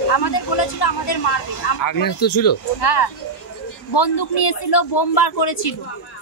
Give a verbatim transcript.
আমাদের বলেছিল আমাদের মারবে। আগ্নেয়াস্ত্র ছিল? হ্যাঁ, বন্দুক নিয়েছিল, বোম বার করেছিল।